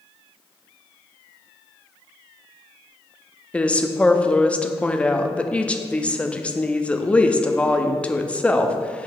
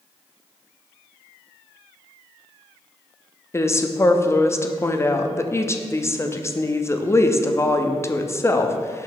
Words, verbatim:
It is superfluous to point out that each of these subjects needs at least a volume to itself,